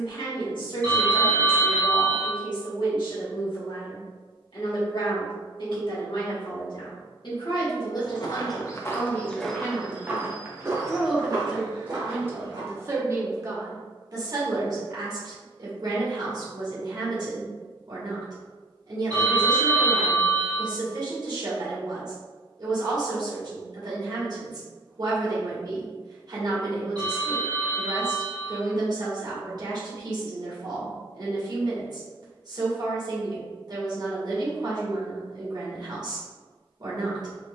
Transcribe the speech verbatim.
companions search in the darkness on the wall in case the wind should have moved the ladder. Another growled, thinking that it might have fallen down, and cried to the lifted blanket, calling it with a hammer in the head. Throw open the third window in the third name of God. The settlers asked if Granite House was inhabited or not, and yet the position of the ladder was sufficient to show that it was. It was also certain that the inhabitants, whoever they might be, had not been able to escape. The rest, throwing themselves out, were dashed to pieces in their fall, and in a few minutes, so far as they knew, there was not a living quadrumana in Granite House, or not.